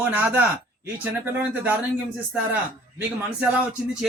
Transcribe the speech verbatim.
ఓ నాదా ఈ చిన్నపిల్లలంతా దారుణంగా హింసిస్తారా? మీకు మనసు ఎలా వచ్చింది?